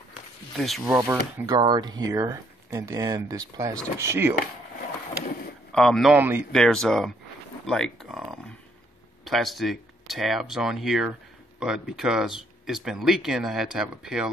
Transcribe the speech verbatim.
this rubber guard here, and then this plastic shield. Um, normally there's a like um, plastic tabs on here, but because it's been leaking, I had to have a pail